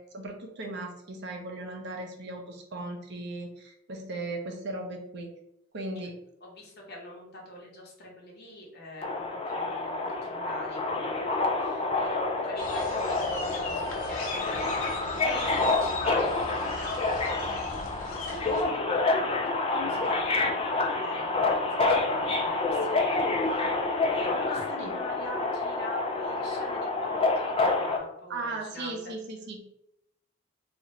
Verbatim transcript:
soprattutto i maschi, sai, vogliono andare sugli autoscontri, queste queste robe qui. Sì, Quindi ho visto che hanno montato le giostre quelle lì, ehm, un po' più particolari con i trascinatoi Questa Italia gira le scene di quando gira, un po' Ah, sì, sì, allucinante. sì, sì.